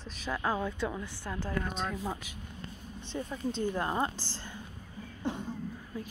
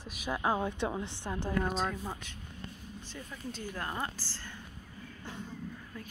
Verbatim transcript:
So sh oh, I don't want to stand over no, too much. See if I can do that.